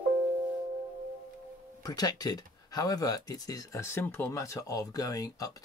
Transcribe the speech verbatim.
protected. However, it is a simple matter of going up